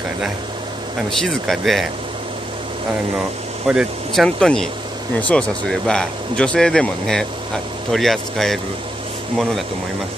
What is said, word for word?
から、あの静かで、あのこれちゃんとに操作すれば女性でもね取り扱えるものだと思います。